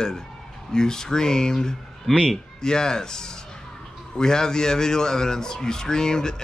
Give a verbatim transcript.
You screamed. Me? Yes. We have the video evidence. You screamed